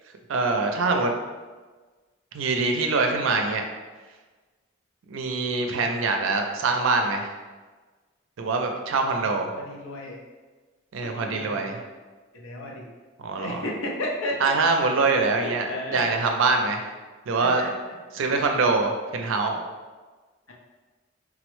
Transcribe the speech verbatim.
เอ่อถ้าสมมติอยู่ดีๆพี่รวยขึ้นมาอย่างเงี้ยมีแผนอยากจะสร้างบ้านไหมหรือว่าแบบเช่าคอนโดพอดีรวยเออพอดีรวยเสร็จแล้วอ่ะดิอ๋อเหรออ่าถ้าหมดรวยอยู่แล้วอย่างเงี้ยเออยากจะทำบ้านไหมหรือว่าซื้อเป็นคอนโดเพนท์เฮาส์